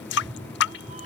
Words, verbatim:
(no speech)